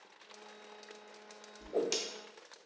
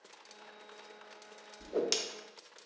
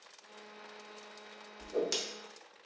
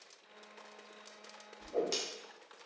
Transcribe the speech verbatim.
(no speech)